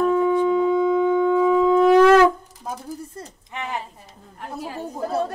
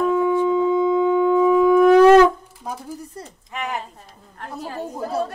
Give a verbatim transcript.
মাধুরী দিছে? হ্যাঁ হ্যাঁ।